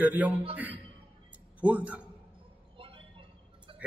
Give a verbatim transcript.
Auditorium full था।